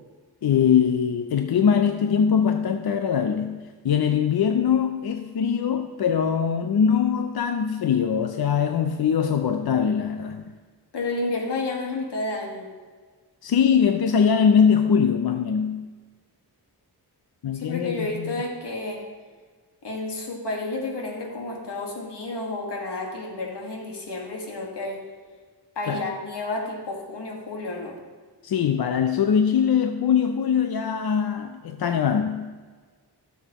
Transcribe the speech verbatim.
Eh, el clima en este tiempo es bastante agradable. Y en el invierno es frío, pero no tan frío. O sea, es un frío soportable, la verdad. Pero el invierno ya no es a mitad de año. Sí, empieza ya en el mes de julio, más o menos. ¿Me Sí, porque yo entiendes? he visto de que en su país es diferente como Estados Unidos o Canadá, que el invierno es en diciembre, sino que Claro. allá nieva tipo junio, julio, ¿no? Sí, para el sur de Chile, junio, julio ya está nevando.